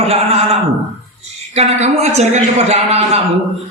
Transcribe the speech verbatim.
kepada anak-anakmu. Karena kamu ajarkan kepada anak-anakmu